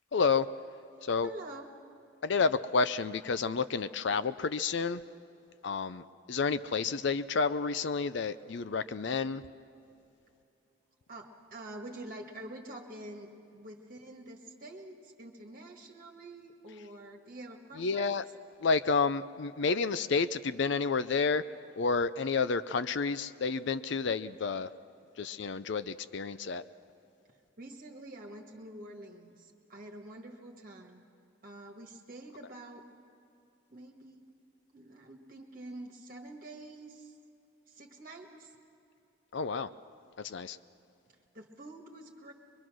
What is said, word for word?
Hello. So Hello. I did have a question because I'm looking to travel pretty soon. Um, is there any places that you've traveled recently that you would recommend? Uh, uh, would you like, are we talking within the states, internationally, or do you have a Yeah, preference? like um, m- maybe in the States if you've been anywhere there, or any other countries that you've been to that you've uh, just you know enjoyed the experience at. Recently, I went to New Orleans. I had a wonderful time. Uh, we stayed about maybe, I'm thinking seven days, six nights. Oh wow, that's nice. The food was great.